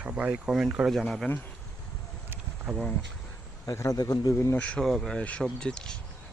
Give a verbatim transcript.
সবাই কমেন্ট করে জানাবেন। এবং এখানে দেখুন বিভিন্ন সবজি